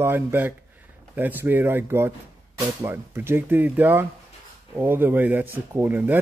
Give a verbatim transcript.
line back. That's where I got that line. Projected it down all the way. That's the corner. And that